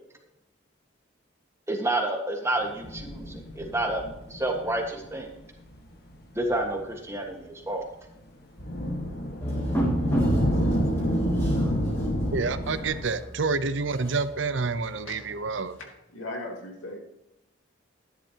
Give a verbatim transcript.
It's not a, it's not a you choosing. It's not a self-righteous thing. This is how I know Christianity is false. Yeah, I get that. Tori, did you want to jump in? I didn't want to leave you out. Yeah, I got three things.